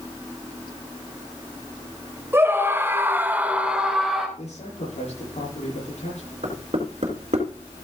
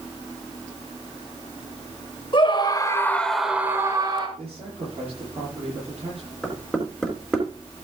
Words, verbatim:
They sacrificed the property, but the tax